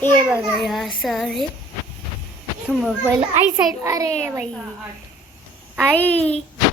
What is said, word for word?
हे बघा हे असं आहे समोर पहिलं आई साईड. अरे बाई आई